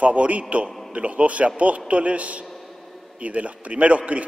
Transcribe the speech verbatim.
favorito de los doce apóstoles y de los primeros cristianos.